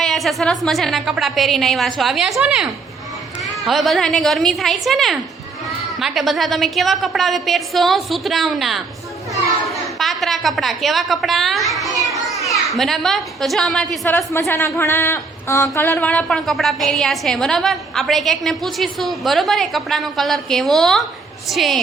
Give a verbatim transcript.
આવ્યા છે, સરસ મજાના કપડાં પહેરીને આવ્યા છો. આવ્યા છો ને? હવે બધાને ગરમી થાય છે ને, માટે બધા તમે કેવા કપડાં હવે પહેરશો? સુતરાવના પાતળા કપડાં. કેવા કપડાં? બરાબર. તો જો આમાંથી સરસ મજાના ઘણા કલરવાળા પણ કપડાં પહેર્યા છે. બરાબર. આપણે એક એકને પૂછીશું બરાબર એ કપડાનો કલર કેવો છે.